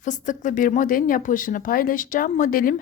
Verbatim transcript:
fıstıklı bir modelin yapılışını paylaşacağım. Modelim